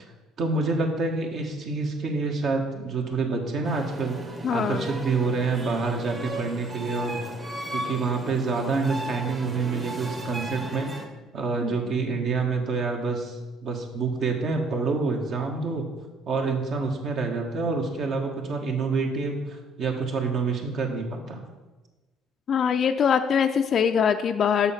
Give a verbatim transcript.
तो मुझे लगता है कि इस चीज़ के लिए शायद जो थोड़े बच्चे ना आजकल हाँ। आकर्षित भी हो रहे हैं बाहर जाके पढ़ने के लिए, और क्योंकि वहाँ पे ज़्यादा अंडरस्टैंडिंग उन्हें मिलेगी उस कंसेप्ट में, अ, जो कि इंडिया में तो यार बस बस बुक देते हैं, पढ़ो एग्जाम दो और इंसान उसमें रह जाता है, और उसके अलावा कुछ और इनोवेटिव या कुछ और इनोवेशन कर नहीं पाता। हाँ, ये तो आपने वैसे सही कहा कि बाहर